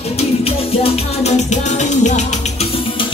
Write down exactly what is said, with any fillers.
Ini jaga anak darurat.